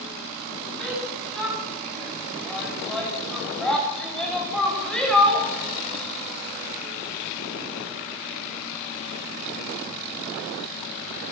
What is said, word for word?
(no speech)